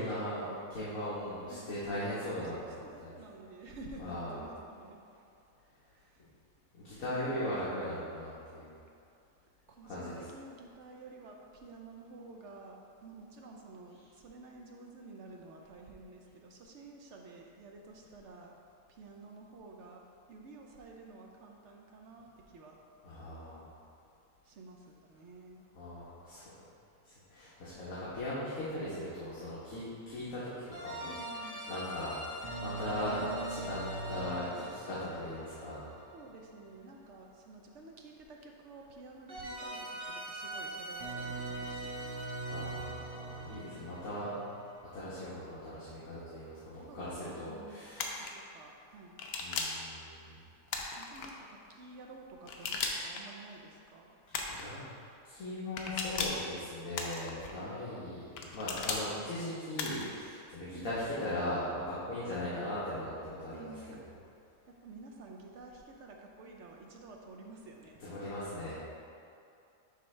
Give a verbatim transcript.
が鍵盤をして大変そうだなと思って。あギターよりは楽なのかなっていう感じです。ギターよりはピアノの方が、もちろんそのそれなりに上手になるのは大変ですけど、初心者でやるとしたらピアノの方が指をさえるのは簡単かなって気はしますかね。ああ、そう確かになんかピアノ弾けたりすると、その聴いた時とかなんかまた違った弾き方というんですか。そうですね、なんかその自分の聴いてた曲をピアノで弾いたりするとすごいそれはああ、いいですね。また新しいことの楽しみ方といいますか、僕からすると楽器やろうとかって思うことあんまりないですか？楽器はそうですね、まあ、あの一時期ギター弾けたらかっこいいんじゃないかなって思ったことあるんですけど、やっぱ皆さんギター弾けたらかっこいいのは一度は通りますよね。通りますね。